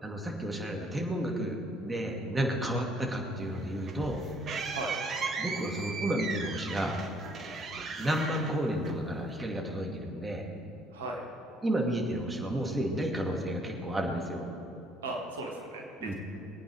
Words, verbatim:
あの、さっきおっしゃられた天文学でなんか変わったかっていうので言うと、僕はその今見てる星が何万光年とかから光が届いてるんで、はい。今見えてる星はもうすでにない可能性が結構あるんですよ。あ、そうですよね。うん。